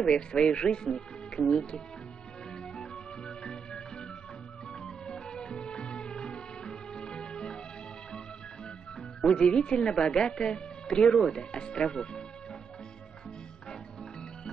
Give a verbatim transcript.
в своей жизни книги. Удивительно богата природа островов.